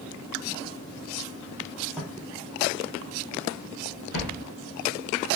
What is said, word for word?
(no speech)